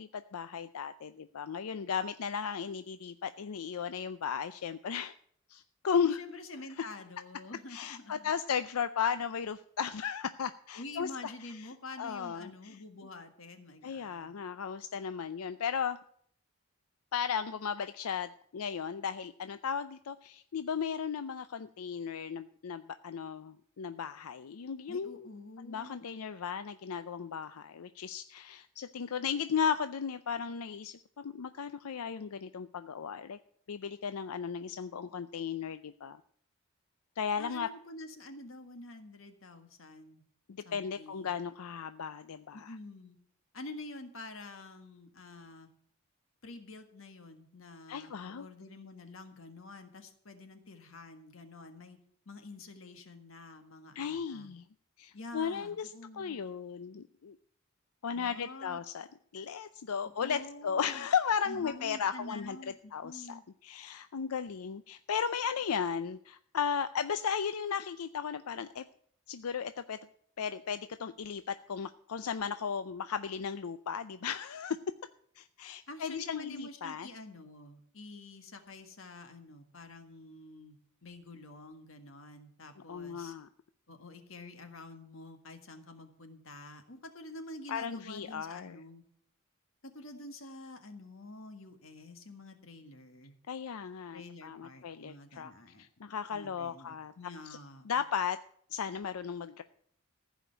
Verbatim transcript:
Lipat bahay dati 'di ba, ngayon gamit na lang ang inililipat, iniiwan na yung bahay siyempre kung Siyempre sementado. o tapos third floor pa 'no, may rooftop. Uy, Kamusta imaginin mo paano yung oo. ano, bubuhatin, my Kaya God. nga, kamusta naman yun? Pero parang bumabalik siya ngayon dahil ano tawag dito, 'di ba meron ng mga container na na ba ano, na bahay, yung Ay, yung mga oo. container van na ginagawang bahay, which is sa tingin ko nainggit nga ako dun, eh, parang naiisip ko pa magkano kaya yung ganitong pagawa, like bibili ka ng ano, ng isang buong container 'di ba? Kaya lang Parang nga alam ko nasa ano daw, one hundred thousand depende kung something. gaano kahaba 'di ba? Mm. Ano na yun parang, ah, pre-built na yun na Ay wow! o-orderin mo na lang gano'n, ta's puwede ng tirhan gano'n, may mga insulation na, mga ano na. Ay, parang Yeah, gusto ko oo. yun. one hundred Wow! thousand, let's go, oh, let's go Oo, parang may mag-book pera ka akong na, one hundred mm. thousand, ang galing. Pero may ano yan, ah, ah, basta ayun yung nakikita ko na parang, eh, siguro eto pwede pwede puwede ko 'tong ilipat kung mak kung saan man ako makabili ng lupa 'di ba? Puwede Actually, siyang puwede mo siyang ilipat? i-ano, isakay sa ano, parang may gulong gano'n, Oo nga. tapos oo, i-carry around mo kahit saan ka magpunta. Yung katulad ng mga Parang ginagawa dun sa V-R. ano, katulad dun sa ano, U S, yung mga trailer, Kaya nga 'di ba, trailer mga park, trailer mga truck, gano'n, mga trailer nakakaloka tapos yeah. dapat sana marunong mag-dri